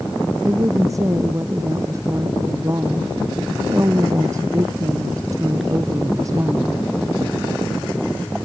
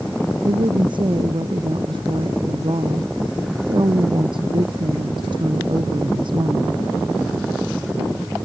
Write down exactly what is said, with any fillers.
Who even said whether that was right or wrong? He only wants a good thing to turn over in his mind.